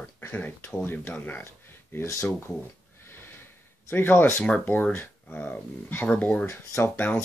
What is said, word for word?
and I totally have done that. It is so cool. So you call it a smart board, um, hoverboard, self-balance